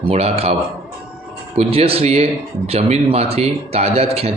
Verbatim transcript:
મૂળા ખાવ. પૂજ્યશ્રીએ જમીનમાંથી તાજા જ ખેંચ